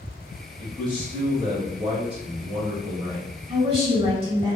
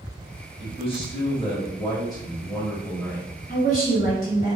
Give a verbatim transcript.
It was still that white and wonderful night. I wish you liked him better.